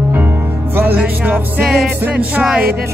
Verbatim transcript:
weil ich noch selbst entscheiden